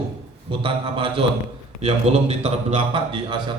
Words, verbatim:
hutan Amazon yang belum diterdapat di Asia